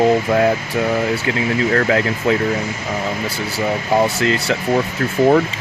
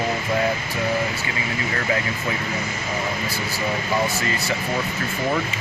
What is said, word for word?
that uh, is getting the new airbag inflator in. Um, this is a policy set forth through Ford